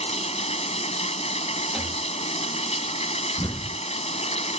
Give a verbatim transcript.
(no speech)